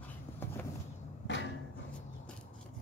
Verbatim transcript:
(no speech)